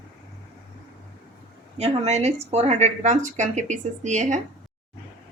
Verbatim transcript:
यहाँ मैंने चार सौ ग्राम चिकन के पीसेस लिए हैं।